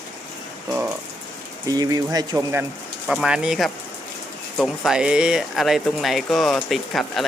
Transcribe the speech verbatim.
ก็รีวิวให้ชมกันประมาณนี้ครับสงสัยอะไรตรงไหนก็ติดขัดอะไร